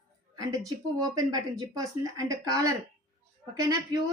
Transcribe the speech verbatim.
and zip open button zip వస్తుంది and caller ఓకేనా pure